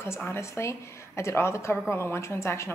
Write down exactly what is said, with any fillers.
because honestly, I did all the CoverGirl in one transaction.